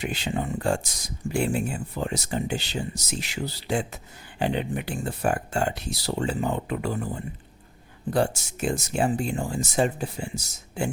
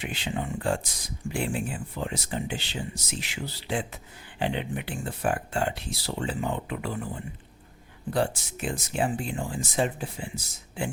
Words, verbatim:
on Guts, blaming him for his condition, Sishu's death, and admitting the fact that he sold him out to Donovan. Guts kills Gambino in self-defense, then